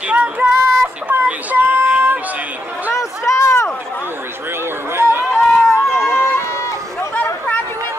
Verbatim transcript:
Moscow! Israel or